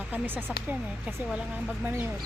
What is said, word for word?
Kami sasakyan eh, kasi wala nga magmaneho.